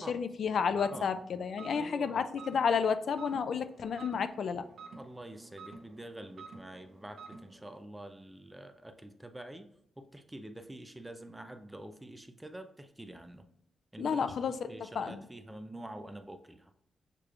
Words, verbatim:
تستشيرني فيها على اه الواتساب كده، يعني اي حاجه ابعت لي كده على الواتساب وانا هقول لك تمام معاك ولا لا. الله يسعدك، بدي اغلبك معي، ببعث لك ان شاء الله الاكل تبعي، وبتحكي لي اذا في اشي لازم اعدله او في اشي كذا بتحكي لي عنه. يعني لا لا، بلاش خلاص تحطي شغلات اتفقنا. فيها ممنوعة وانا باكلها.